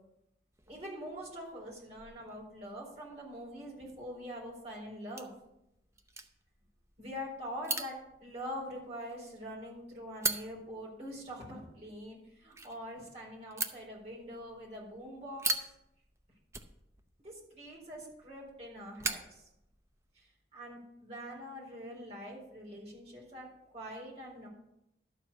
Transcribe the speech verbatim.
Even most of us learn about love from the movies before we ever fall in love. We are taught that love requires running through an airport to stop a plane or standing outside a window with a boombox. This creates a script in our heads. And when our real life relationships are quiet and